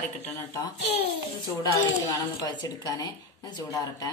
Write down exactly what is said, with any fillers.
കിട്ടണം കേട്ടോ. ചൂടാറിയിട്ട് വേണം ഒന്ന് കുഴച്ചെടുക്കാനേ. ചൂടാറട്ടെ.